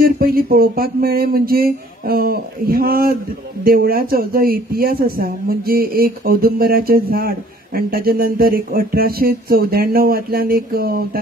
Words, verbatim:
जर पयलीं पळोवपाक मेळ्ळें म्हणजे ह्या देवळाचो जो इतिहास आसा म्हणजे एक औदुंबराचें झाड आनी ताचे नंतर एक अठराशे चौद्याण्णवांतल्यान एक